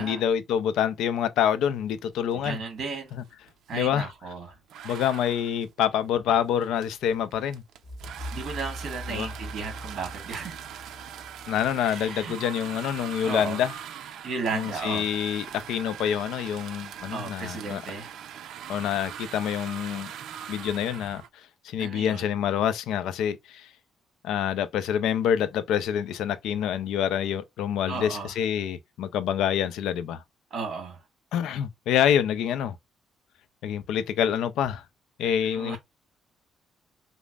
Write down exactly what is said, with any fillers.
Hindi daw ito botante yung mga tao dun, hindi tutulungan. Ganun din. 'Di Ay ba? naku. Kumbaga may papabor-pabor na sistema pa rin. Di ko lang sila 'Di ba? naiintindihan kung bakit ganun. Na ano, nadagdag ko diyan yung ano, nung Oo. Yolanda. Nung Yolanda, si oh. Aquino pa yung ano, yung ano Oo, na na presidente. oo, nakita mo yung video na yun na Ano sinibihan siya yun? ni Marroas nga kasi, ah, the please remember that the president is an Aquino and you are a yu Romualdez Oo. kasi magkabagayan sila, 'di ba? Oo. Kaya ayun naging ano, naging political ano pa, eh, yung